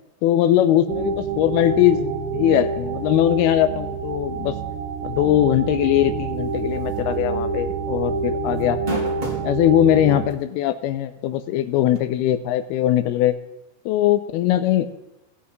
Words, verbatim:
तो मतलब उसमें भी बस फॉर्मेलिटीज ही रहती हैं। मतलब मैं उनके यहाँ जाता हूँ तो बस दो घंटे के लिए, तीन घंटे के लिए मैं चला गया वहाँ पे और फिर आ गया। ऐसे ही वो मेरे यहाँ पर जब भी आते हैं तो बस एक दो घंटे के लिए खाए पिए और निकल गए। तो कहीं ना कहीं